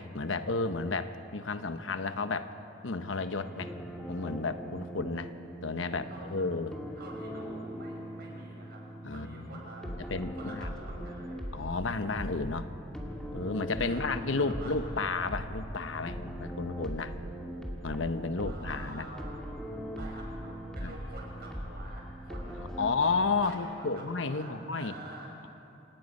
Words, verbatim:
เหมือนแบบเออเหมือนแบบมีความสัมพันธ์แล้วเขาแบบเหมือนทรยศไหมเหมือนแบบคุ้นๆนะตัวเนี้ยแบบเออจะเป็นอ๋อบ้านบ้านอื่นเนาะเออเหมือนจะเป็นบ้านที่รูปรูปป่าป่ะรูปป่าไหมมันคุ้นๆนะเหมือนเป็นเป็นรูปป่านะอ๋อที่ปลูกห้อยที่ปลูกห้อย